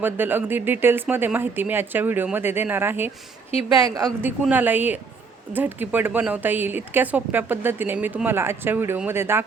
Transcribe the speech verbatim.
बद्दल अगदी डिटेल्समध्ये माहिती मी आजच्या व्हिडिओमध्ये देणार आहे। ही बॅग अगदी कुणालाही झटकीपट बनवता येईल इतक्या सोप्या पद्धतीने मी तुम्हाला आजच्या व्हिडिओमध्ये दाख